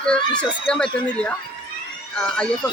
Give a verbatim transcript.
വിശ്വസിക്കാൻ പറ്റുന്നില്ല. I F